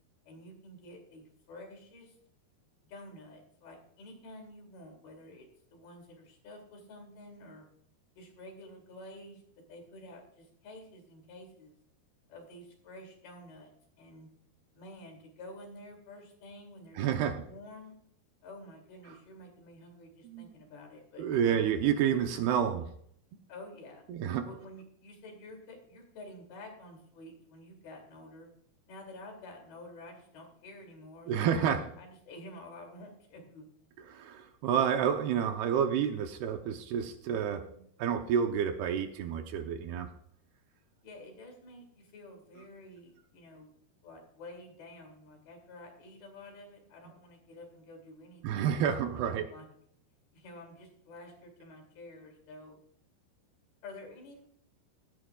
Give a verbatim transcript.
and you can get the freshest donuts, like any kind you want, whether it's the ones that are stuffed with something or just regular glazed, but they put out just cases and cases of these fresh donuts. And man, to go in there first thing when they're warm, oh my goodness, you're making me hungry just thinking about it. But yeah, you, you could even smell them. Oh yeah. Yeah. When you, you said you're you're cutting back on sweets when you've gotten older. Now that I've gotten older, I just don't care anymore. So I just eat them all I want to. Well, I, I you know I love eating this stuff. It's just uh, I don't feel good if I eat too much of it. You know. Yeah, it does make you feel very, you know, like weighed down. Like after I eat a lot of it, I don't want to get up and go do anything. Yeah, right. Like, you know, I'm just plastered to my chair. So, are there any